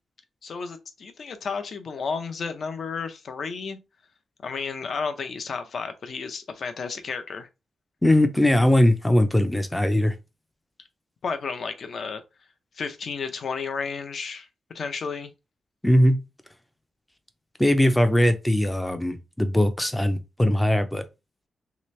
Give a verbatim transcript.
So is it? Do you think Itachi belongs at number three? I mean, I don't think he's top five, but he is a fantastic character. Mm, yeah, I wouldn't I wouldn't put him this high either. Probably put him like in the fifteen to twenty range potentially. Hmm Maybe if I read the um the books, I'd put him higher, but